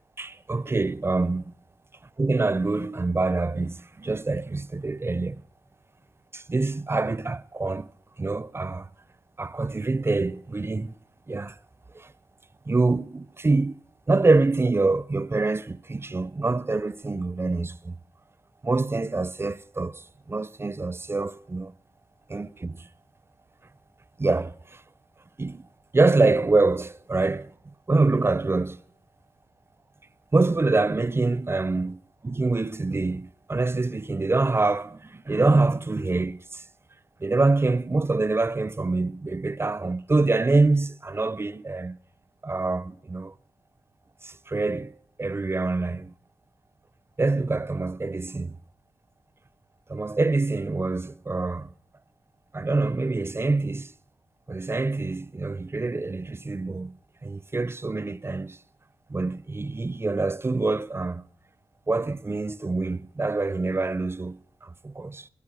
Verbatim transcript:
Okay, um, looking at good and bad habits, just like you stated earlier, this habit are con, you know, are, are cultivated within. Yeah, you see, not everything your your parents will teach you, not everything you learn in school. Most things are self-taught. Most things are self, you know, input. Yeah, just like wealth, right? When we look at wealth, most people that are making um making wave today, honestly speaking, they don't have they don't have two heads. They never came. Most of them never came from a, a better home. Though their names are not being um, um you know spread everywhere online. Let's look at Thomas Edison. Thomas Edison was uh I don't know, maybe a scientist. Was a scientist. You know, he created the electricity bulb, and he failed so many times, but he he, he understood what um what it means to win. That's why he never lose hope and focus.